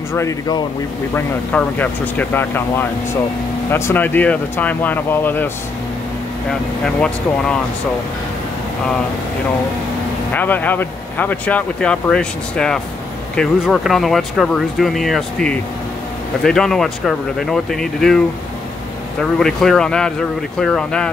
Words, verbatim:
ready to go, and we, we bring the carbon capture skid back online. So that's an idea of the timeline of all of this and and what's going on. So uh, you know, have a have a have a chat with the operations staff. Okay, who's working on the wet scrubber? Who's doing the E S P? Have they done the wet scrubber? Do they know what they need to do? Is everybody clear on that? Is everybody clear on that?